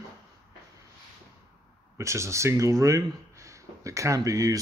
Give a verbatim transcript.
which is a single room that can be used